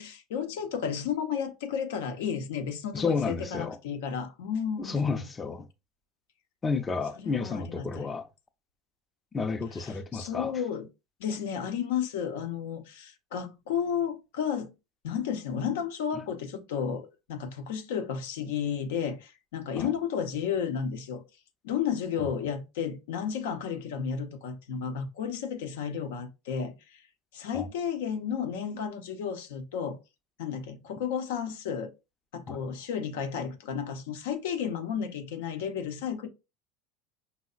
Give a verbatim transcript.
幼稚園とかでそのままやってくれたらいいですね。別のところに連れていかなくていいから。そうなんですよ。何かみおさんのところは習い事されてますか？そうですね、あります。あの、学校が、なんていうんですね、オランダの小学校ってちょっと、なんか特殊というか不思議で、なんかいろんなことが自由なんですよ。どんな授業をやって、何時間カリキュラムやるとかっていうのが学校に全て裁量があって、最低限の年間の授業数と、なんだっけ、国語算数、あと週にかい体育とか、なんかその最低限守んなきゃいけないレベルさえ